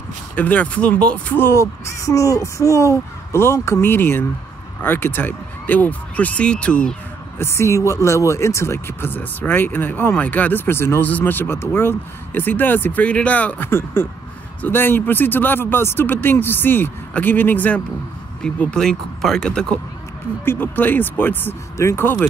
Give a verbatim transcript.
if they're a full, full, full, full-blown comedian archetype, they will proceed to see what level of intellect you possess, right? And like, oh my God, this person knows as much about the world. Yes, he does. He figured it out. So then you proceed to laugh about stupid things you see. I'll give you an example. People playing park at the co people playing sports during COVID.